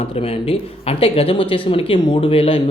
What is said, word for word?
మాత్రమే అండి. అంటే గజం వచ్చేసి మనకి మూడు వేల